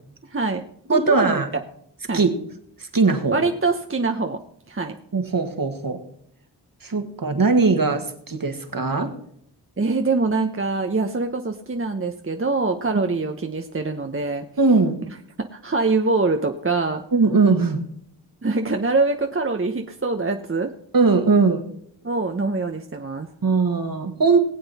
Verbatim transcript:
はい。ことは、好はい。き、好きな方。割と好きな方。はい。ほうほうほうほう。そっか、何が好きですか？えーでもなんか、いや、それこそ好きなんですけど、カロリーを気にしてるので、うん、ハイボールとか、うん、うん、なんかなるべくカロリー低そうなやつうん、うん。を飲むようにしてます。ああ、本